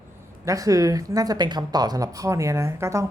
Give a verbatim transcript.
นั่นคือน่าจะเป็นคำตอบสำหรับข้อนี้นะก็ต้อง